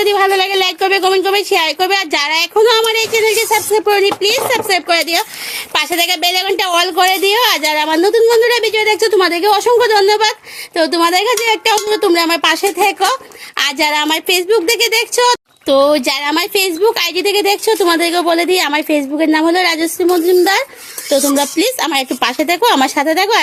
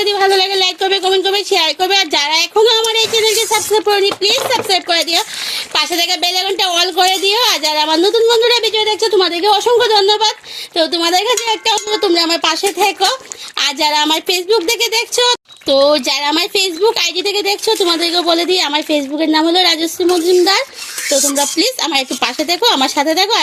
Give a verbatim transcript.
যদি ভালো লাগে লাইক করবে, কমেন্ট করবে, শেয়ার করবে। আর যারা এখনো আমার এই চ্যানেলকে সাবস্ক্রাইব করেনি প্লিজ সাবস্ক্রাইব করে দিও, পাশে থেকে বেল আইকনটা অল করে দিও। আর যারা আমার নতুন বন্ধুরা ভিডিও দেখছো তোমাদেরকে অসংখ্য ধন্যবাদ। তো তোমাদের কাছে একটা অনুরোধ, তোমরা আমার পাশে থেকো। আর যারা আমার ফেসবুক থেকে দেখছো, তো যারা আমার ফেসবুক আইডি থেকে দেখছো তোমাদেরকে বলে দিই আমার ফেসবুকের নাম হলো রাজশ্রী মজুমদার। তো তোমরা প্লিজ আমার একটু পাশে দেখো, আমার সাথে দেখো।